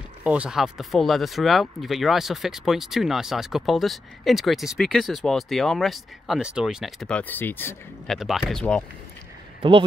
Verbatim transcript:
Also have the full leather throughout. You've got your ISOFIX points, two nice size cup holders, integrated speakers as well as the armrest, and the storage next to both seats at the back as well. The lovely